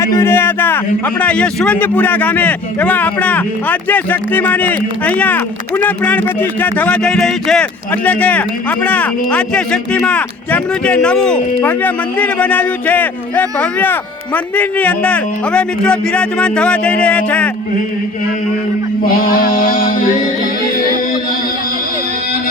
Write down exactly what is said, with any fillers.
રહ્યા હતા આપણા યશવંતપુરા ગામે એવા આપણા આદ્ય શક્તિમાની અહીંયા પુનઃ પ્રાણ પ્રતિષ્ઠા થવા જઈ રહી છે એટલે કે આપણા આદ્ય શક્તિમાં તેમનું જે નવું ભવ્ય મંદિર બનાવ્યું છે એ ભવ્ય મંદિરની અંદર હવે મિત્રો બિરાજમાન થવા જઈ રહ્યા છે।